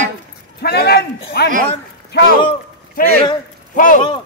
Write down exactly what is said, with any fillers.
One, two, three, four.